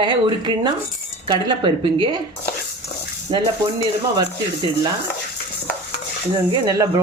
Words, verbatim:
ஒரு கிண்ணம் கடலைப்பருப்புங்க நல்லா பொன்னிறமாக வறுத்து எடுத்துடலாம். இது வந்து நல்லா